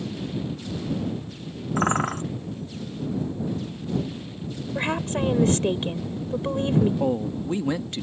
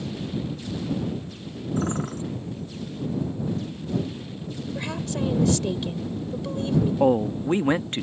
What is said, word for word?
Perhaps I am mistaken, but believe me. Oh, we went to